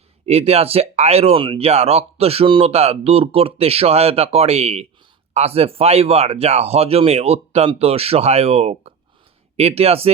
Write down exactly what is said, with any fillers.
এতে আছে আয়রন, যা রক্ত শূন্যতা দূর করতে সহায়তা করে। আছে ফাইবার, যা হজমে অত্যন্ত সহায়ক। এতে আছে